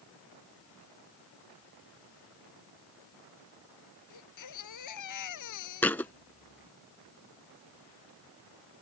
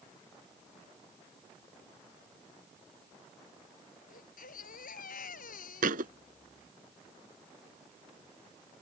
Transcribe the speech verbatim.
(no speech)